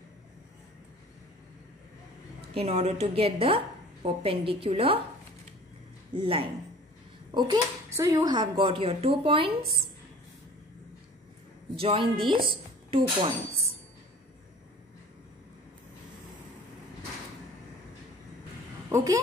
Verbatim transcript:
in order to get the perpendicular line. Okay, so you have got your two points. Join these two points. Okay.